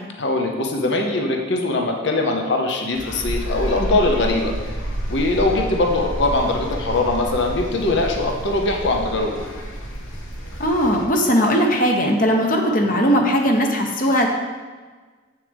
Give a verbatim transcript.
هاقول لِك بُصّي زمايلي ركّزوا لمّا اتكلم عن الحر الشديد في الصيف أو الأمطار الغريبة، ولو جبت برضه أرقام عن درجات الحرارة مثلًا بيبتدوا يناقشوا أكتر وبيحكوا عن تجاربهم. آه، بُص أنا هاقول لك حاجة، أنت لمّا تربط المعلومة بحاجة الناس حسّوها